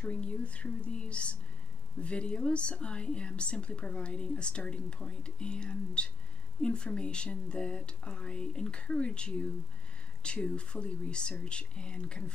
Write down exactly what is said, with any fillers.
bring you through these videos. I am simply providing a starting point and information that I encourage you to fully research and confirm.